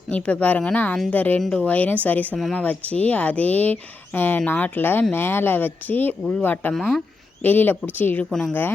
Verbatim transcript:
இப்போ பாருங்கன்னா அந்த ரெண்டு ஒயரும் சரிசமமாக வச்சு அதே நாட்டில் மேலே வச்சு உள்வாட்டமாக வெளியில் பிடிச்சி இழுக்கணுங்க.